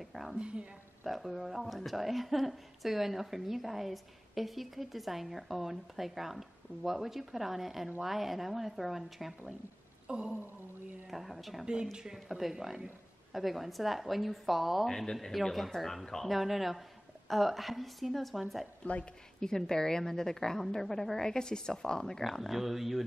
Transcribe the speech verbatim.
playground yeah. that we would all enjoy. So we want to know from you guys, if you could design your own playground, what would you put on it and why? And I want to throw in a trampoline. Oh yeah. Gotta have a trampoline. A big trampoline. A big one. A big one. So that when you fall, and an you don't get hurt. On call. No, no, no. Oh, have you seen those ones that like you can bury them into the ground or whatever? I guess you still fall on the ground though. You, you would